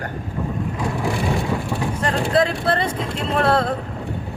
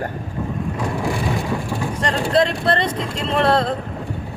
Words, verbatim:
सरकारी परिस्थितीमुळं